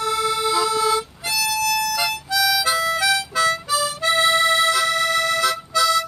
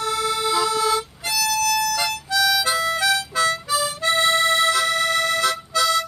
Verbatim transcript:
(no speech)